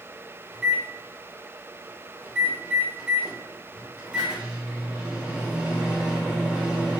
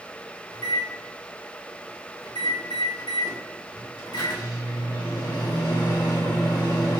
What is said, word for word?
(no speech)